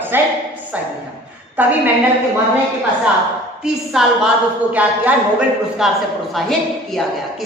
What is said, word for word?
Percent सही है। तभी मेंडल के मरने के पश्चात तीस साल बाद उसको क्या किया, नोबेल पुरस्कार से प्रोत्साहित किया गया।